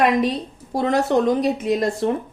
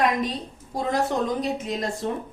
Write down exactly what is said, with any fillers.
कांडी पूर्ण सोलून घेतली लसूण